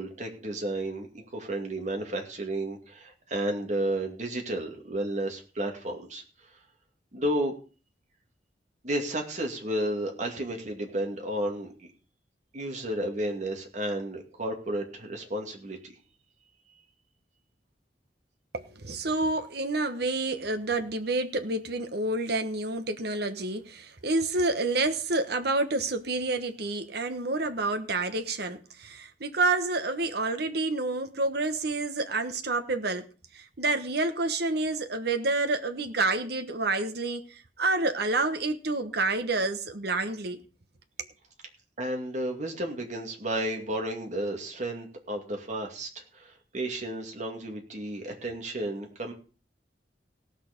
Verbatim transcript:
tech design, eco friendly manufacturing, and uh, digital wellness platforms. Though their success will ultimately depend on u- user awareness and corporate responsibility. So, in a way, uh, the debate between old and new technology is uh, less about superiority and more about direction because uh, we already know progress is unstoppable. The real question is whether we guide it wisely or allow it to guide us blindly. And uh, wisdom begins by borrowing the strength of the past, patience, longevity, attention,